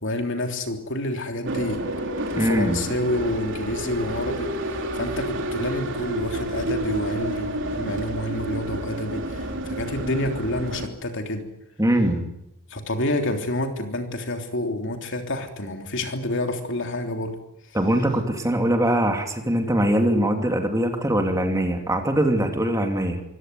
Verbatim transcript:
وعلم نفس وكل الحاجات دي، امم. وفرنساوي وانجليزي وعربي. فانت كنت لامم كله، واخد ادبي وعلمي وعلم علوم وعلم رياضه وادبي. فكانت الدنيا كلها مشتته كده. امم. فطبيعي كان في مواد تبقى انت فيها فوق ومواد فيها تحت، ما هو مفيش حد بيعرف كل حاجه برضه. طب وانت كنت في سنة أولى بقى، حسيت إن أنت ميال للمواد الأدبية أكتر ولا العلمية؟ أعتقد أنت هتقول العلمية.